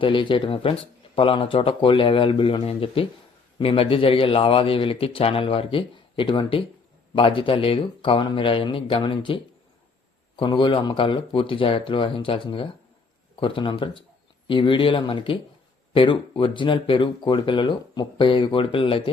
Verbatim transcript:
తెలియజేయడమే friends, పలానా చోట కోళ్ళు అవైలబుల్ ఉన్నాయని చెప్పి. మీ మధ్య జరిగే లావాదేవీలకి ఛానల్ వారికి ఎటువంటి బాధ్యత లేదు కావున మీరు అవన్నీ గమనించి కొనుగోలు అమ్మకాల్లో పూర్తి జాగ్రత్తలు వహించాల్సిందిగా కోరుతున్నాం ఫ్రెండ్స్. ఈ వీడియోలో మనకి పెరు ఒరిజినల్ పెరు కోడిపిల్లలు ముప్పై ఐదు కోడిపిల్లలు అయితే